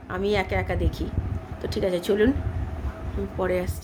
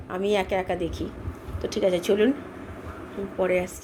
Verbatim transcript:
আমি একা একা দেখি। তো ঠিক আছে, চলুন পরে আসছি।